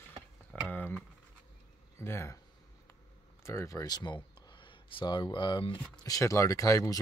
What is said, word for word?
Um, yeah, very, very small. So um, a shed load of cables